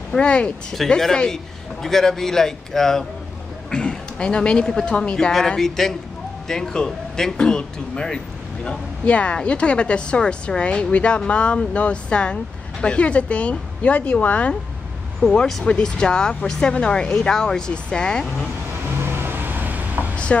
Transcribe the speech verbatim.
Right. So you Let's gotta say, be, you gotta be like. Uh, I know many people told me you that. You gotta be thank, thankful, thankful to marry. You know. Yeah, you're talking about the source, right? Without mom, no son. But yes. Here's the thing: you're the one who works for this job for seven or eight hours. You said. Mm-hmm. So